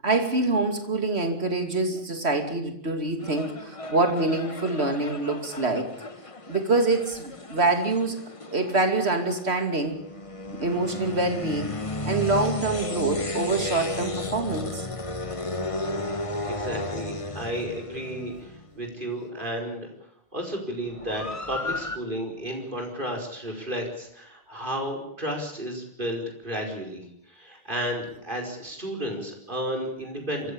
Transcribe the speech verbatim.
I feel homeschooling encourages society to rethink what meaningful learning looks like because its values it values understanding, emotional well-being, and long-term growth over short-term performance. Exactly. I agree with you and also believe that public schooling, in contrast, reflects how trust is built gradually. And as students earn independence,